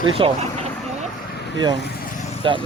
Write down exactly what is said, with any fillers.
Piso. Iyong.